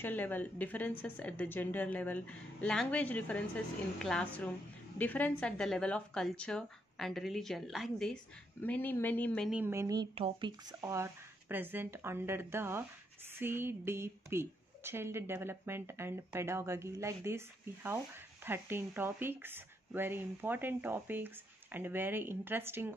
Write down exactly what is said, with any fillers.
level, differences at the gender level, language differences in classroom, difference at the level of culture and religion. Like this, many many many many topics are present under the C D P, Child Development and Pedagogy. Like this, we have thirteen topics, very important topics and very interesting